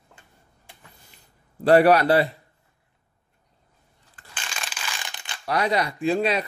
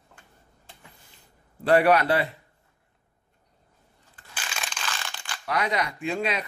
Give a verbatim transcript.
Đây các bạn đây. Đấy, ra tiếng nghe